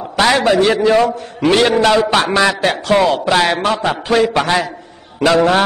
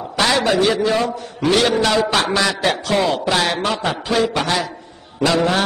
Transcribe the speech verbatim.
tay bà nhiệt nhóm miền đâu bạ mà tẹ phò prài mót tập thuê bà hay nâng ha